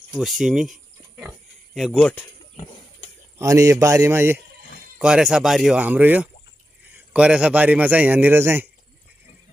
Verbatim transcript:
वो सिमी यहाँ गोठ अनि यो बारीमा यो करेसा बारी हो हाम्रो यो करेसा बारीमा चाहिँ यहाँनिर चाहिँ